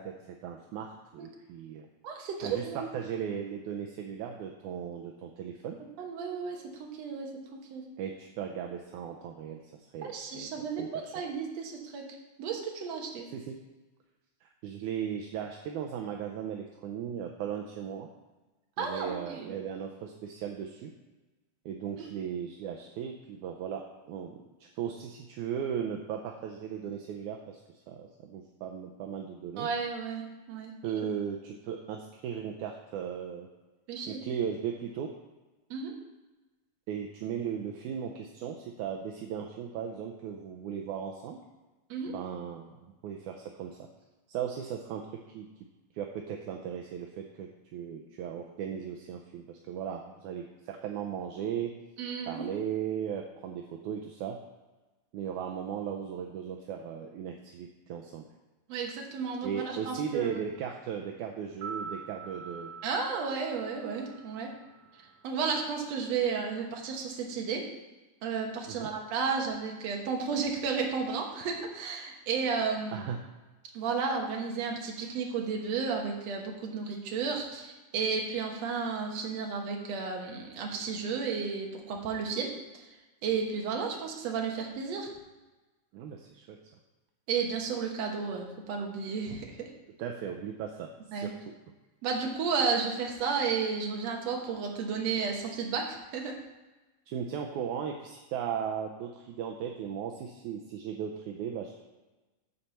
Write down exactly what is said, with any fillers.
que c'est un smart et puis euh, Oh, c'est tu as juste tranquille. partagé les, les données cellulaires de ton, de ton téléphone Ah, ouais, ouais, ouais, c'est tranquille, ouais, c'est tranquille. et tu peux regarder ça en temps réel, ça Ah, serait, je, je c'est, ça savais serait même pas hyper que ça chouette. existait ce truc. D'où est-ce que tu l'as Si, acheté? si. Je l'ai, je l'ai acheté dans un magasin d'électronique euh, pas loin de chez moi. Il y avait, Ah, ok. euh, il y avait une offre spéciale dessus. Et donc, je l'ai, je l'ai acheté. Et puis, bah, voilà. On- tu peux aussi, si tu veux, ne pas partager les données cellulaires parce que ça, ça bouffe pas, pas mal de données. Ouais, ouais, ouais. Euh, tu peux inscrire une carte, euh, Le une clé film. U S B plutôt. Mhm. Et tu mets le, le film en question. Si tu as décidé un film, par exemple, que vous voulez voir ensemble, Mhm. ben, vous pouvez faire ça comme ça. Ça aussi, ça sera un truc qui, qui, qui va peut-être l'intéresser, le fait que tu, tu as organisé aussi un film. Parce que voilà, vous allez certainement manger, Mhm. parler, euh, prendre des photos et tout ça. Mais il y aura un moment là où vous aurez besoin de faire euh, une activité ensemble. Ouais, exactement. Donc voilà, Et je pense aussi des, que. des cartes, des cartes de jeu, des cartes de, de... Ah, ouais, ouais, ouais, ouais. Donc voilà, je pense que je vais, euh, je vais partir sur cette idée. Euh, partir à la Mhm. plage avec euh, ton projecteur et ton drap. Et euh, voilà, organiser un petit pique-nique au début avec euh, beaucoup de nourriture. Et puis enfin, finir avec euh, un petit jeu et pourquoi pas le film. Et puis voilà, je pense que ça va lui faire plaisir. Ah, bah, c'est chouette ça. Et bien sûr, le cadeau, euh, faut pas l'oublier. Tout à fait, oublie pas ça, Ouais. surtout. Bah, du coup, euh, je vais faire ça et je reviens à toi pour te donner euh, son feedback. Tu me tiens au courant et puis si tu as d'autres idées en tête et moi aussi, si, si j'ai d'autres idées, bah, je